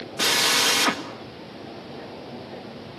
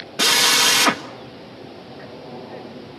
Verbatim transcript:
(no speech)